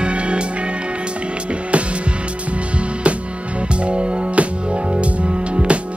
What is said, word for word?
(no speech)